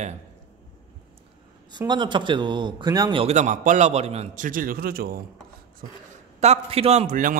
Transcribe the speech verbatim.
순간접착제도 그냥 여기다 막 발라버리면 질질 흐르죠. 그래서 딱 필요한 분량만